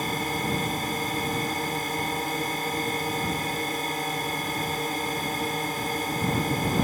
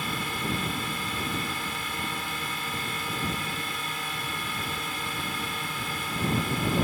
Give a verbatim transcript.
(no speech)